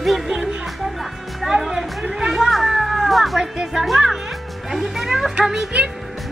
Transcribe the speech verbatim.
Pues te sale bien. Aquí tenemos a Mickey.